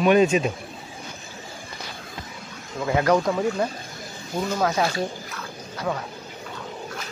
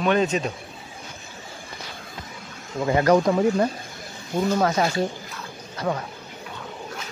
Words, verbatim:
मळेच येतं बघा. ह्या गवतामध्ये ना पूर्ण मासा असं बघा